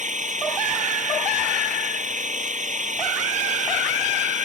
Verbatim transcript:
(no speech)